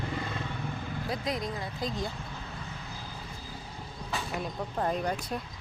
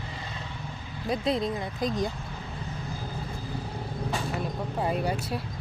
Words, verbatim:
બધા રીંગણા થઈ ગયા અને પપ્પા આવ્યા છે